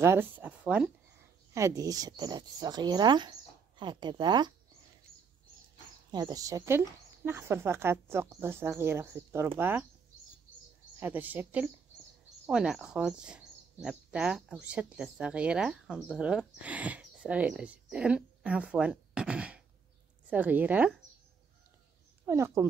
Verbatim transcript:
غرس عفوا. هذه شتلات صغيرة هكذا هذا الشكل. نحفر فقط ثقبة صغيرة في التربة هذا الشكل، ونأخذ نبتة أو شتلة صغيرة. انظروا صغيرة جدا عفوا صغيرة، ونقوم